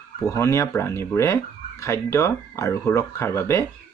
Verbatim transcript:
পোহনীয়া প্ৰাণীবোৰে খাদ্য আৰু সুৰক্ষাৰ বাবে